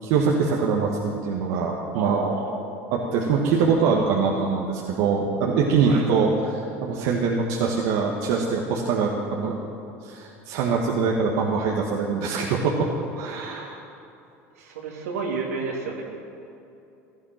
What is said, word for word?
清崎桜祭りっていうのが、まあ、あって、まあ、聞いたことはあるかなと思うんですけど、あの駅に行くと、あの宣伝のチラシが、チラシというかポスターがあのさんがつぐらいからバンバン配達されるんですけど、それすごい有名ですよね。